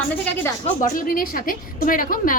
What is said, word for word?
সামনে থেকে আগে দেখো বটল গ্রিনের সাথে তোমার এরকম